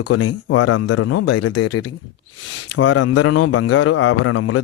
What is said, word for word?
కొని వారందరూ బయలుదేరిరి. వారందరూ బంగారు ఆభరణములు